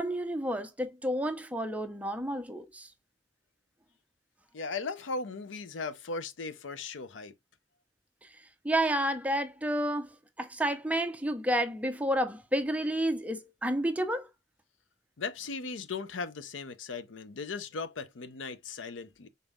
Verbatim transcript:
universe that don't follow normal rules. Yeah, I love how movies have first day, first show hype. Yeah, yeah, that uh, excitement you get before a big release is unbeatable. Web series don't have the same excitement, they just drop at midnight silently.